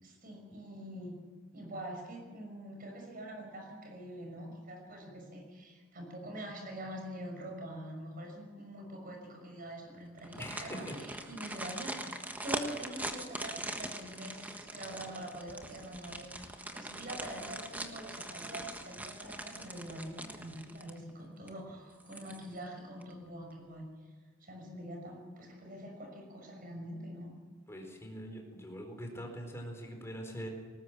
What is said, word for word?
Sí, y, y buah, es que mm, creo que sería una ventaja increíble, ¿no? Quizás, pues yo qué sé, tampoco me gastaría más dinero en ropa. A lo mejor es un- muy poco ético que diga esto, pero entraría en casa y me llevaría todo lo que no me cuesta para comprar el mes extra para poder hacer almacén. Y sería para esas cosas que estaría saliendo de casa, me lo llevaría con maquillajes y con todo, con maquillaje, con todo. Buah, qué guay. O sea, me sentiría tan, pues que podría hacer cualquier cosa realmente, ¿no? Pues sí, ¿no? Yo, yo algo que estaba pensando así que pudiera hacer.